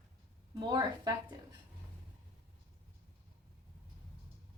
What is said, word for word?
more effective.